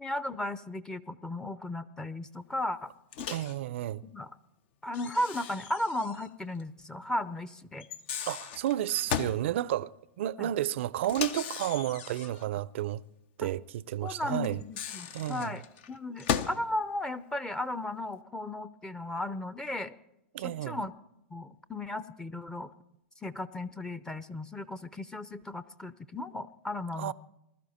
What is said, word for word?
にアドバイスできることも多くなったりですとか、ええあのハーブの中にアロマも入ってるんですよ。ハーブの一種で。あ、そうですよね。なんか、な、はなんい。でその香りとかもなんかいいのかなって思って聞いてまそうした。なんはい。です。えはい。なので、アロマもやっぱりアロマの効能っていうのがあるので、えそっちええもこう組み合わせていろいろ生活に取り入れたり、そのそれこそ化粧水とか作るときもアロマあ、も